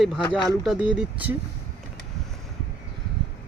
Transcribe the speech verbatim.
ভাজা আলুটা দিয়ে দিচ্ছি।